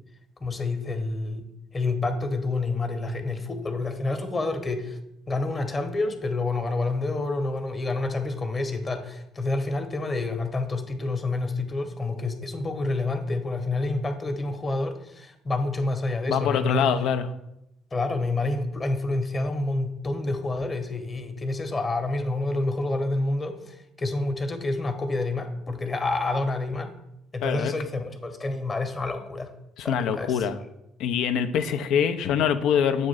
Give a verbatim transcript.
¿cómo se dice? El, el impacto que tuvo Neymar en, la, en el fútbol, porque al final es un jugador que ganó una Champions, pero luego no ganó Balón de Oro, no ganó, y ganó una Champions con Messi y tal. Entonces al final el tema de ganar tantos títulos o menos títulos como que es, es un poco irrelevante, porque al final el impacto que tiene un jugador va mucho más allá de eso. Va por otro lado, claro. Claro, Neymar ha influenciado a un montón de jugadores y, y tienes eso ahora mismo, uno de los mejores jugadores del mundo, que es un muchacho que es una copia de Neymar, porque adora a Neymar. Entonces claro, eso dice mucho, pero es que Neymar es una locura. Es una locura. Y en el P S G yo no lo pude ver mucho.